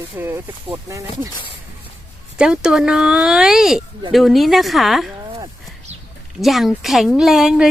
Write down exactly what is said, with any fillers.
เธอจะกดแน่ๆเจ้าตัวน้อยดูนี่นะคะอย่างแข็งแรงเลย